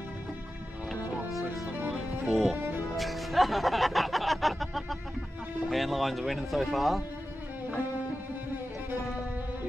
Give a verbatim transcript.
Four. Handlines are winning so far.